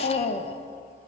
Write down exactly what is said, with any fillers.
Oh.